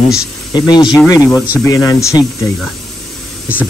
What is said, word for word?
it means you really want to be an antique dealer. It's the